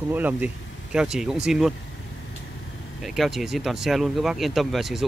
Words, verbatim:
Không lỗi lầm gì, keo chỉ cũng zin luôn. Đấy, keo chỉ zin toàn xe luôn, các bác yên tâm về sử dụng.